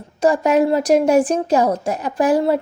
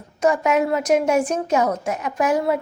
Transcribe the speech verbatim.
तो apparel merchandising क्या होता है? अपैरल